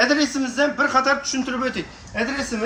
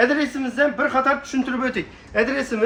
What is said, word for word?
Adresimizden bir qator tushuntirib o'tdik. Adresimiz